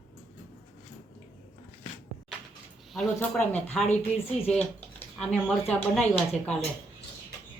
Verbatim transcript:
હાલો છોકરા, મેં થાળી પીરસી છે. આ મેં મરચાં બનાવ્યા છે કાલે.